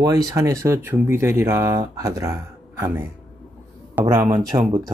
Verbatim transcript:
여호와의 산에서 준비되리라 하더라. 아멘. 아브라함은 처음부터